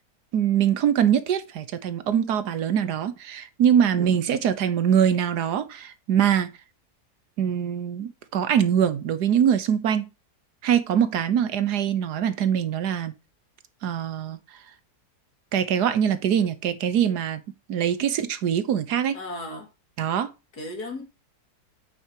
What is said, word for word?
Ừm, mình không cần nhất thiết phải trở thành một ông to bà lớn nào đó, nhưng mà Ừm. mình sẽ trở thành một người nào đó mà, ừm, có ảnh hưởng đối với những người xung quanh. Hay có một cái mà em hay nói bản thân mình đó là, ờ, cái cái, gọi như là, cái gì nhỉ? Cái cái gì mà lấy cái sự chú ý của người khác ấy. Ờ. Đó. Kiểu giống